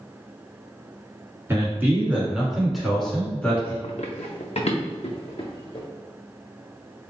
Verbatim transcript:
Can it be that nothing tells him that